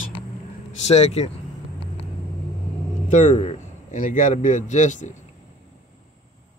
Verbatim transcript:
second, third, and it got to be adjusted